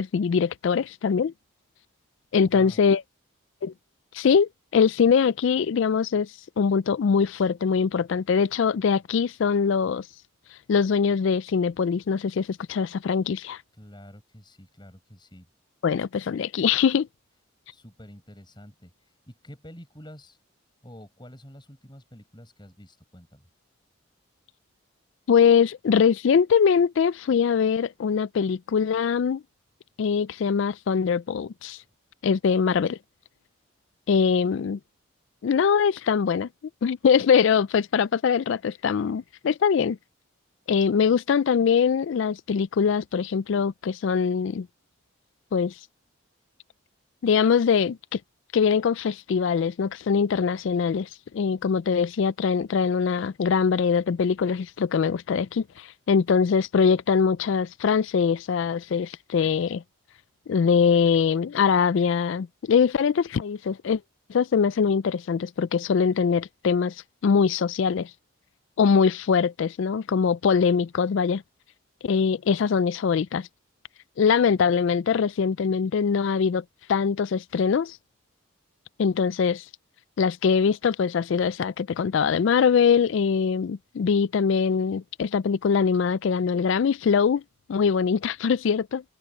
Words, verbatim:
y directores también. Wow. Entonces, sí, el cine aquí, digamos, es un punto muy fuerte, muy importante. De hecho, de aquí son los, los dueños de Cinépolis. No sé si has escuchado esa franquicia. Claro que sí, claro que sí. Bueno, pues son de aquí. Súper interesante. ¿Y qué películas o cuáles son las últimas películas que has visto? Cuéntame. Pues recientemente fui a ver una película eh, que se llama Thunderbolts. Es de Marvel. Em, no es tan buena, pero pues para pasar el rato está, m- está bien. Eh, me gustan también las películas, por ejemplo, que son, pues, digamos, de que, que vienen con festivales, ¿no? Que son internacionales. Eh, como te decía, traen, traen una gran variedad de películas, es lo que me gusta de aquí. Entonces proyectan muchas francesas, este, de Arabia, de diferentes países. Es- Esas se me hacen muy interesantes porque suelen tener temas muy sociales o muy fuertes, ¿no? Como polémicos, vaya. Eh, esas son mis favoritas. Lamentablemente, recientemente no ha habido tantos estrenos, entonces las que he visto pues ha sido esa que te contaba de Marvel. Eh, vi también esta película animada que ganó el Grammy, Flow, muy bonita, por cierto.